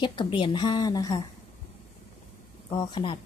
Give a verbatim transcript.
เทียบกับเหรียญห้านะคะก็ขนาด